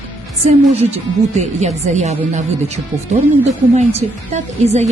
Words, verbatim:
Це можуть бути як заяви на видачу повторних документів, так і заяви